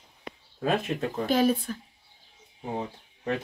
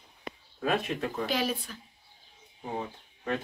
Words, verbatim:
Знаешь, что это такое? Пялится. Вот.